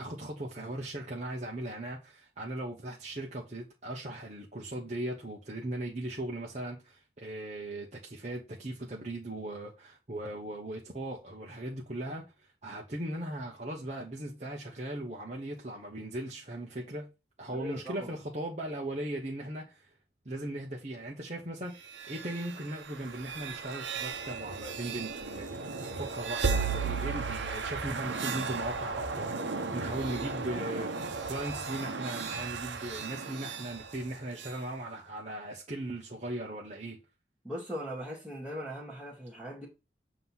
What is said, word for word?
اخد خطوه في حوار الشركه اللي انا عايز اعملها. يعني انا انا لو فتحت الشركه وابتديت اشرح الكورسات ديت، وابتديت ان انا يجي لي شغل مثلا آه، تكييفات، تكييف وتبريد و... و... و... واطفاء والحاجات دي كلها، هبتدي ان انا خلاص بقى البيزنس بتاعي شغال وعمال يطلع ما بينزلش. فاهم الفكره؟ هو ايوه المشكله في طبعا. الخطوات بقى الاوليه دي ان احنا لازم نهدى فيها. يعني انت شايف مثلا ايه تاني ممكن ناخده جنب ان احنا نشتغل في مكتب وعمالين بنت بتفكر واحده واحده؟ ايه اللي شايف ان احنا المفروض ننزل مواقع اكتر، نحاول نجيب كلاينتس لينا احنا، نحاول نجيب ناس لينا احنا، نبتدي ان احنا نشتغل معاهم على على سكيل صغير ولا ايه؟ بص، هو انا بحس ان دايما اهم حاجه في الحاجات دي